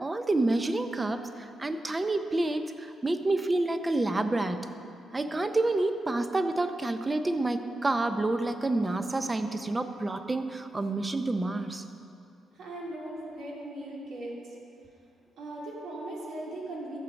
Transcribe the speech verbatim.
All the measuring cups and tiny plates make me feel like a lab rat. I can't even eat pasta without calculating my carb load like a NASA scientist, you know, plotting a mission to Mars. And don't forget meal kits. Uh, they promise healthy convenience